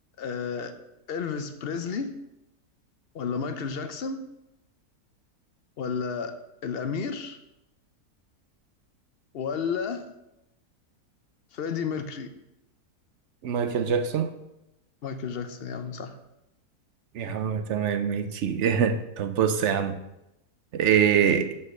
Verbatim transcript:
آه إلفيس بريزلي ولا مايكل جاكسون ولا الأمير ولا فريدي ميركوري؟ مايكل جاكسون. مايكل جاكسون يا عم، صح. يا عم تمام ماشي. طب بص يا عم، إيه